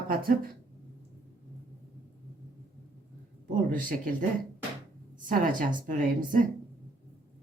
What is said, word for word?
kapatıp bol bir şekilde saracağız böreğimizi.